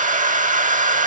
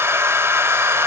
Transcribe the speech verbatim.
(no speech)